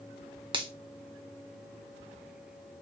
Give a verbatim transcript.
(no speech)